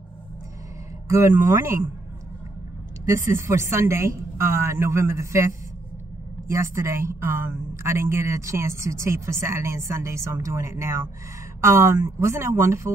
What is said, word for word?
Good morning. This is for Sunday, uh, November the fifth. Yesterday, um, I didn't get a chance to tape for Saturday and Sunday, so I'm doing it now. Um, wasn't that wonderful?